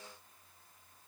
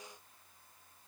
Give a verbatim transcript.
(no speech)